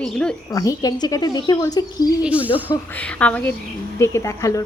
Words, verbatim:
এগুলো অনেক এক জায়গাতে দেখে বলছে কি এগুলো, আমাকে ডেকে দেখালো